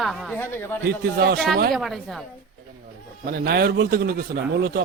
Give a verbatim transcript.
ফিরতে যাওয়ার সময় মানে নায়র বলতে কোনো কিছু না, মূলত